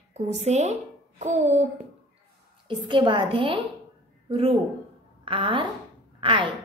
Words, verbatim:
कू से कूप। इसके बाद है रू, आर आई,